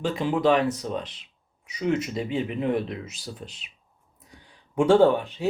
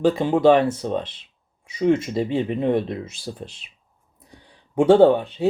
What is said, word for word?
Bakın burada aynısı var. Şu üçü de birbirini öldürür. sıfır. Burada da var.